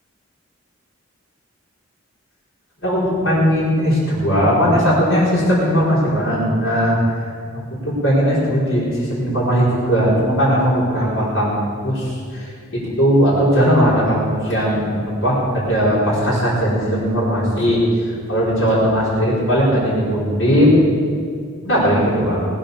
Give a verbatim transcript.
Aku tuh pengen S dua, mana satunya sistem informasi kan. Nah, aku tuh pengen S dua di sistem informasi juga. Cuma kan ada beberapa kampus itu atau jarang ada kampus yang apa ada pasca sarjana sistem informasi. Kalau di Jawa Tengah sendiri itu paling hanya di Undip, udah paling gitu.